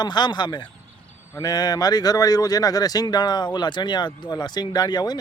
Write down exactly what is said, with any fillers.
આમ હામ હામે અને મારી ઘરવાળી રોજ એના ઘરે સિંગદાણા ઓલા ચણિયા ઓલા સિંગ દાણિયા હોય ને